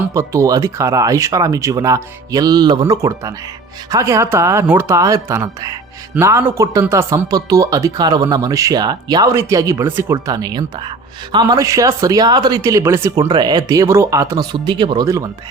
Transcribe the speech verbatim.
ಸಂಪತ್ತು, ಅಧಿಕಾರ, ಐಷಾರಾಮಿ ಜೀವನ ಎಲ್ಲವನ್ನೂ ಕೊಡ್ತಾನೆ. ಹಾಗೆ ಆತ ನೋಡ್ತಾ ಇರ್ತಾನಂತೆ, ನಾನು ಕೊಟ್ಟಂಥ ಸಂಪತ್ತು, ಅಧಿಕಾರವನ್ನು ಮನುಷ್ಯ ಯಾವ ರೀತಿಯಾಗಿ ಬಳಸಿಕೊಳ್ತಾನೆ ಅಂತ. ಆ ಮನುಷ್ಯ ಸರಿಯಾದ ರೀತಿಯಲ್ಲಿ ಬಳಸಿಕೊಂಡ್ರೆ ದೇವರು ಆತನ ಸುದ್ದಿಗೆ ಬರೋದಿಲ್ವಂತೆ.